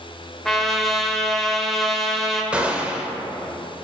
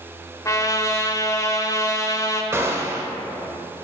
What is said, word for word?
(no speech)